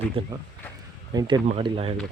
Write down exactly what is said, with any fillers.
ಇದನ್ನು ಮೇಂಟೈನ್ ಮಾಡಿಲ್ಲ ಹೇಳಬೇಕು.